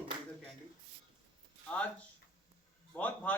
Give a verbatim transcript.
आज बहुत भारी